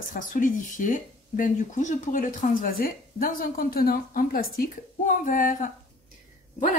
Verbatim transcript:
sera solidifié, ben du coup je pourrai le transvaser dans un contenant en plastique ou en verre. Voilà.